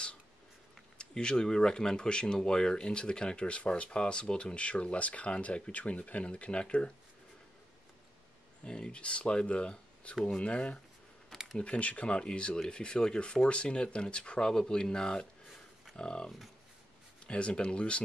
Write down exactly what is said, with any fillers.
Usually we recommend pushing the wire into the connector as far as possible to ensure less contact between the pin and the connector. And you just slide the tool in there, and the pin should come out easily. If you feel like you're forcing it, then it's probably not, um, it hasn't been loosened